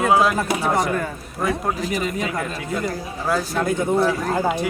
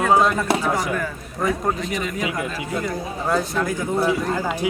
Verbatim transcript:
ਵਾਲਾ ਖਰਚ ਕਰ ਰਿਹਾ ਕੋਈ ਠੀਕ ਹੈ ਠੀਕ ਹੈ ਰਾਈਟ ਸਾਈਡ ਜਦੋਂ